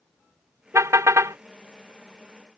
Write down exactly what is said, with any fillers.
(no speech)